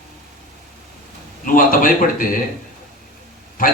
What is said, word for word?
నువ్వు అంత భయపడితే